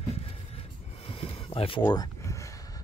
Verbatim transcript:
I four